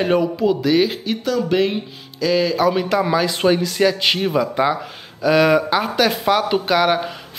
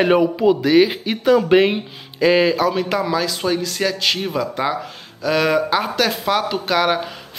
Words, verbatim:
melhor o poder e também é, aumentar mais sua iniciativa, tá? Uh, artefato, cara,